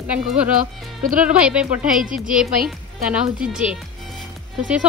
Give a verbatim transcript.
घर रुद्रर भाई पठाई जे ता ना हूँ जे तो से